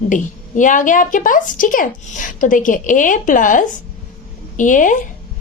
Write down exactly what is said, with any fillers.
D, ये आ गया आपके पास, ठीक है। तो देखिए ए प्लस ये